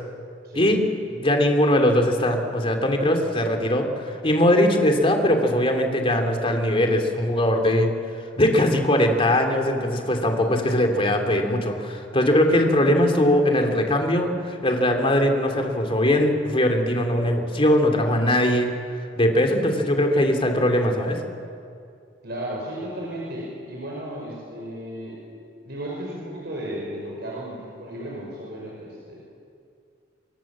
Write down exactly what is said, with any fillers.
Y ya ninguno de los dos está. O sea, Toni Kroos se retiró y Modric está, pero pues obviamente ya no está al nivel. Es un jugador de, de casi cuarenta años, entonces pues tampoco es que se le pueda pedir mucho. Entonces yo creo que el problema estuvo en el recambio. El Real Madrid no se reforzó bien, Fiorentino no negoció, no trajo a nadie de peso, entonces yo creo que ahí está el problema, ¿sabes? Claro, sí, totalmente. Y bueno, este, digo, esto es un poquito de, de lo que hago en mi tiempo libre, me gusta ver, este,